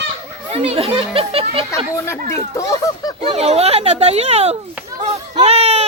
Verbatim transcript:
Natabunan dito. Awa, nadayaw.